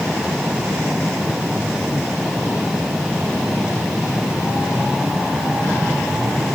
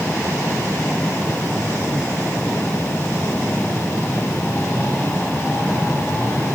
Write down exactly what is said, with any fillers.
(no speech)